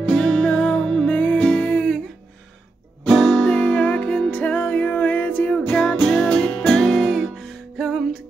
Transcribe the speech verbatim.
You know me. One thing I can tell you is you got to be free. Come together.